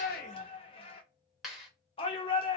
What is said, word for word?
Are you ready?